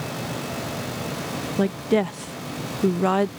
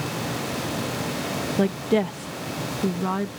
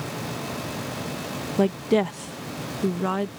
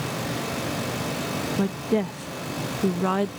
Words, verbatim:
like death, who rides